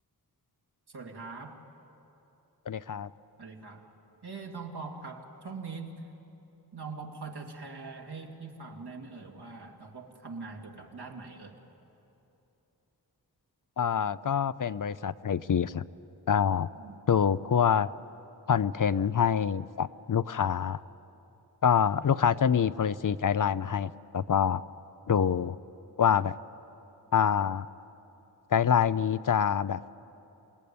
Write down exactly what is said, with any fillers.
สวัสดีครับสวัสดีครับสวัสดีครับเอ๊ะน้องปอบครับช่วงนี้น้องปอบพอจะแชร์ให้พี่ฟังได้ไหมเอ่ยว่าน้องปอบทำงานเกี่ยวกับด้านไหนเอ่ยอ่าก็เป็นบริษัทไอทีครับก็ดูพวกคอนเทนต์ให้กับลูกค้าก็ลูกค้าจะมี policy guideline มาให้แล้วก็ดูว่าแบบอ่าไกด์ไลน์นี้จะแบบ